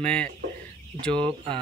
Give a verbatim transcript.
में जो